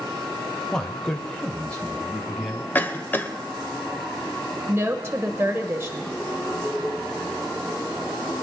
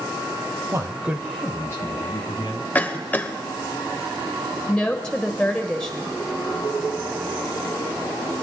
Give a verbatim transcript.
Why, good heavens, no, again. Note to the third edition.